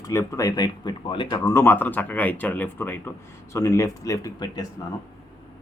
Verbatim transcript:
Left right రైట్కి పెట్టుకోవాలి. ఇక్కడ రెండు మాత్రం చక్కగా ఇచ్చాడు లెఫ్ట్ రైట్. సో నేను లెఫ్ట్ లెఫ్ట్కి పెట్టేస్తున్నాను.